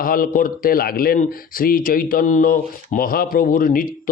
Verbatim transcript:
কোলাহল করতে লাগলেন শ্রী চৈতন্য মহাপ্রভুর নিত্য